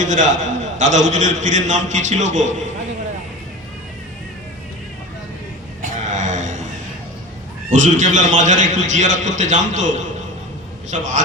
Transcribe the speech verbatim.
দাদা হুজুরের পীরের নাম কি ছিল গো? হুজুর কেবলার মাজারে একটু জিয়ারত করতে জানতো সব।